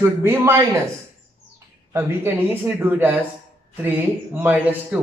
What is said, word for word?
should be minus. Uh, we can easily do it as three minus two.